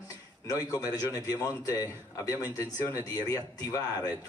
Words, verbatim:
Noi come Regione Piemonte abbiamo intenzione di riattivare